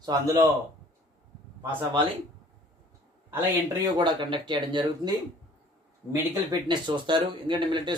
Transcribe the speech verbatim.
So అందులో pass అవ్వాలి. అలాగే ఇంటర్వ్యూ కూడా కండక్ట్ చేయడం జరుగుతుంది. మెడికల్ ఫిట్నెస్ చూస్తారు, ఎందుకంటే మిలిటరీ